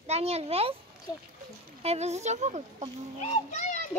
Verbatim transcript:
Daniel, vezi? Ce? Ai văzut ce-a făcut?